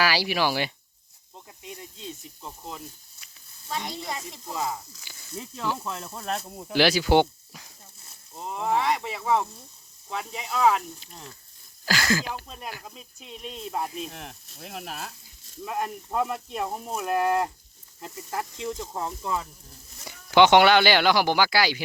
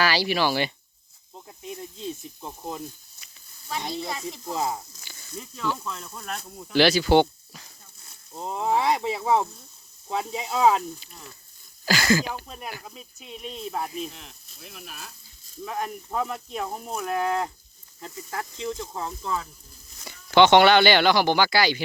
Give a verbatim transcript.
ตายพี่น้องเลยปกติได้ยี่สิบกว่าคนวันนี้เหลือสิบกว่านี่ที่ห้องคอยละคนร้ายของหมู่เหลือสิบหกโอ้ยไม่อยากว่าควันยายอ่อนเกี่ยวเพื่อนแล้วก็มิดชีรี่บาทนี้เฮ้ยมันหนามาอันพอมาเกี่ยวของหมู่แล้วมันไปตัดคิวเจ้าของก่อนพอของเราแล้วแล้วเขาบอกมาใกล้